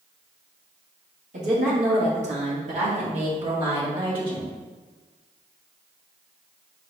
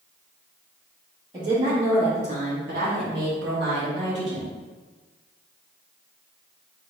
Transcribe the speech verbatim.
I did not know it at the time, but I had made bromide of nitrogen.